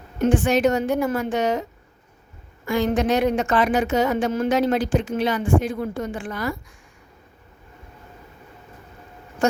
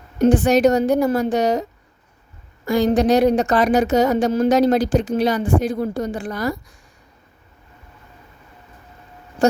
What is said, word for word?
இந்த சைடு வந்து நம்ம அந்த இந்த நேரம் இந்த கார்னருக்கு அந்த முந்தானி மடிப்பு இருக்குங்களா, அந்த சைடு கொண்டு வந்துடலாம். இப்போ